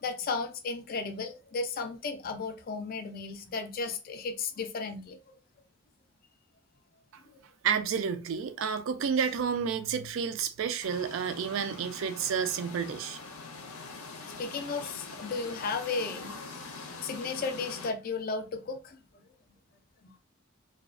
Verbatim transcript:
That sounds incredible. There's something about homemade meals that just hits differently. Absolutely. Uh, cooking at home makes it feel special, uh, even if it's a simple dish. Speaking of, do you have a signature dish that you love to cook?